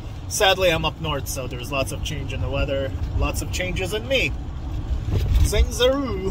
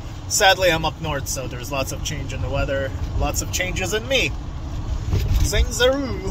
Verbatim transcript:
Sadly, I'm up north, so there's lots of change in the weather, lots of changes in me. Zing-zaroo!